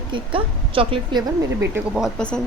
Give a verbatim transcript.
cake का chocolate flavour मेरे बेटे को बहुत पसंद